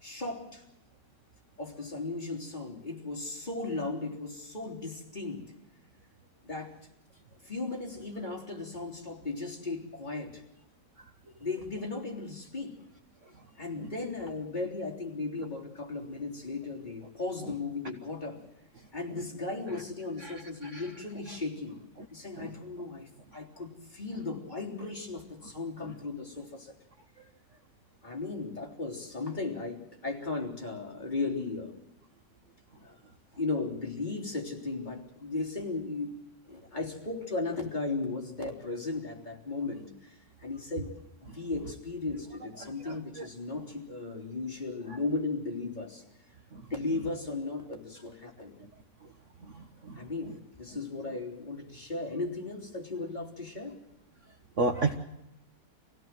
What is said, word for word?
shocked of this unusual sound. It was so loud, it was so distinct that few minutes even after the sound stopped, they just stayed quiet. They, they were not able to speak. And then uh, barely, I think maybe about a couple of minutes later, they paused the movie, they got up. And this guy who was sitting on the sofa was literally shaking. He's saying, I don't know, I, I could feel the vibration of that sound come through the sofa set. I mean, that was something I, I can't uh, really, uh, you know, believe such a thing. But they're saying, I spoke to another guy who was there present at that moment. And he said, we experienced it. It's something which is not uh, usual. No one will believe us. Believe us or not, but this is what happened. I mean, this is what I wanted to share. Anything else that you would love to share? Uh, I